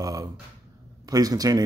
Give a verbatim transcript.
Uh, please continue